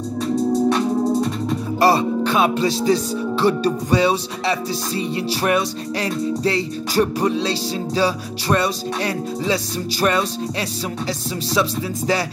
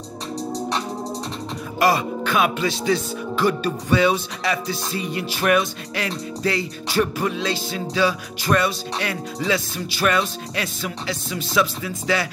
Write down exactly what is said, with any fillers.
Accomplish this good the wills after seeing trails and they tribulation the trails and less some trails and some and some substance that